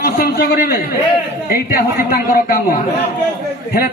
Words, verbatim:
प्रशंसा करेंगे, एटा होची तांकर काम।